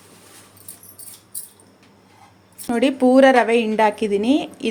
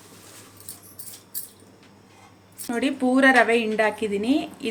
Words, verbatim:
ನೋಡಿ ಪೂರ ರವೆ ಹಿಂಡಿ ಹಾಕಿದ್ದೀನಿ.